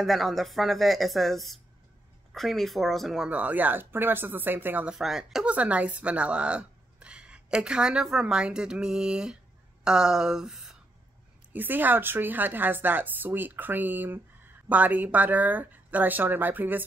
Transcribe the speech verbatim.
And then on the front of it, it says creamy florals and warm vanilla. Yeah, pretty much does the same thing on the front. It was a nice vanilla. It kind of reminded me of, you see how Tree Hut has that sweet cream body butter that I showed in my previous